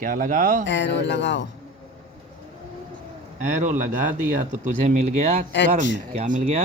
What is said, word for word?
क्या लगाओ? एरो लगाओ। एरो लगा दिया तो तुझे मिल गया कर्ण। क्या मिल गया?